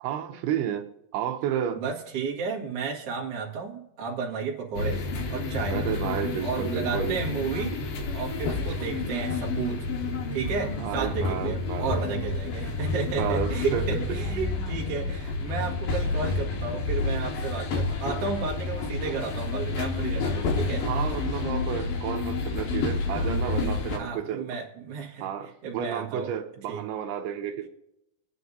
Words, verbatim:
हाँ फ्री है। आओ फिर। बस ठीक है, मैं शाम में आता हूँ, आप बनवाइए पकौड़े और चाय। अरे भाई और बिल्कुल लगाते बिल्कुल। हैं मूवी और फिर उसको देखते हैं सबूत। ठीक है, साथ बस देखेंगे बस और मजा किया जाएगा। बस ठीक है, मैं आपको कल कॉल करता हूँ, फिर मैं आपसे बात करता हूँ। आता हूँ बात नहीं करूँ, सीधे घर आता हूँ कल, मैं फ्री रहता हूँ। ठीक है। हाँ मतलब आप कॉल मत करना, सीधे आ जाना, वरना फिर हम हाँ कुछ। मैं मैं हाँ मैं वरना हम आता कुछ हूँ, बहाना ठीक। बना देंगे कि